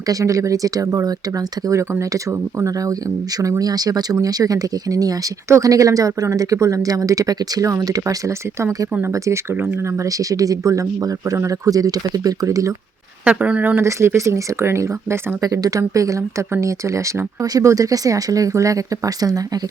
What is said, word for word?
Cash on delivery যেটা বড় একটা ব্রাঞ্চ থাকে ওই রকম না, এটা ওনারা ওই সোনাইমণি আসে বা চৌমনি আসে ওইখান থেকে এখানে নিয়ে আসে। তো ওখানে গেলাম, যাওয়ার পর ওনাদেরকে বললাম যে আমার দুইটা প্যাকেট ছিল, আমার দুটো পার্সেল আছে। তো আমাকে ফোন নাম্বার জিজ্ঞেস করলো, নাম্বারের শেষে ডিজিট বললাম, বলার পর ওনারা খুঁজে দুইটা প্যাকেট বের করে দিল। তারপর ওনারা ওনাদের স্লিপে সিগনেচার করে নিল, ব্যাস আমার প্যাকেট দুটো আমি পেয়ে গেলাম। তারপর নিয়ে চলে আসলাম। প্রবাসী বউদের কাছে আসলে এগুলো এক একটা পার্সেল না, এক